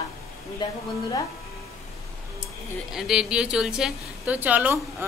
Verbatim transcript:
দেখো বন্ধুরা রেডিও চলছে। তো চলো